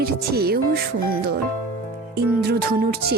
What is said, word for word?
এর চেয়েও সুন্দর, ইন্দ্রধনুর চেয়ে